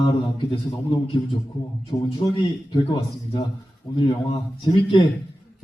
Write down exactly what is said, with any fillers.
영화로 남게 돼서 너무너무 기분 좋고 좋은 추억이 될 것 같습니다. 오늘 영화 재밌게